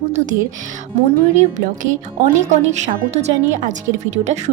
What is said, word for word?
বন্ধুদের মনময়ূরী ব্লগে অনেক অনেক স্বাগত জানিয়ে আজকের ভিডিওটা শুরু